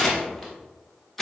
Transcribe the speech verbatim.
(no speech)